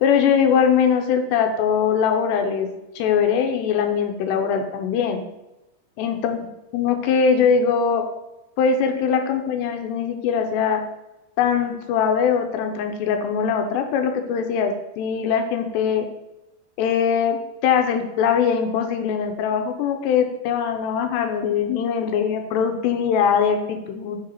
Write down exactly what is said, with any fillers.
Pero yo digo, al menos el trato laboral es chévere y el ambiente laboral también. Entonces, como que yo digo, puede ser que la campaña a veces ni siquiera sea tan suave o tan tranquila como la otra, pero lo que tú decías, si la gente eh, te hace la vida imposible en el trabajo, como que te van a bajar el nivel de productividad, de actitud.